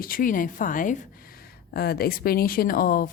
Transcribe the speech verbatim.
three ninety-five, uh, the explanation of